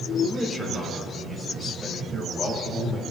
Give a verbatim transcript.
Which are not uses, but they're well only.